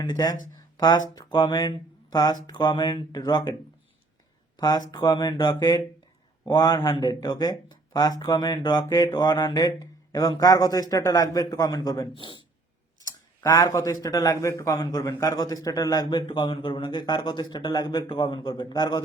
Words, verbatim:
many thanks. First comment, first comment rocket. First comment rocket one hundred. Okay, first comment rocket one hundred. এবং কার কত স্টারটা লাগবে একটু comment করবেন। কার কত স্টারটা লাগবে একটু কমেন্ট করবেন। কার কত স্টারটা লাগবে একটু কমেন্ট করবেন। ওকে, কার কত স্টারটা লাগবে একটু কমেন্ট করবেন। কার কত